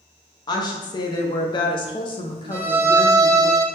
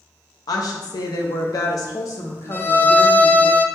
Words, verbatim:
I should say they were about as wholesome a couple of young people